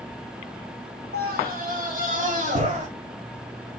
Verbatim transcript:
(no speech)